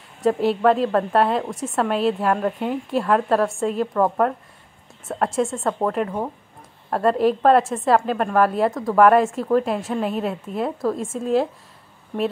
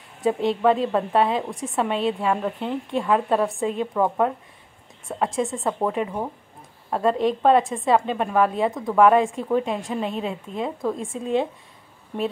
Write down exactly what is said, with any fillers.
जब एक बार ये बनता है उसी समय ये ध्यान रखें कि हर तरफ से ये प्रॉपर अच्छे से सपोर्टेड हो। अगर एक बार अच्छे से आपने बनवा लिया तो दोबारा इसकी कोई टेंशन नहीं रहती है। तो इसीलिए मेरे